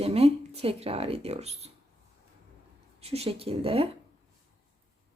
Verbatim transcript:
tekrar ediyoruz. Şu şekilde.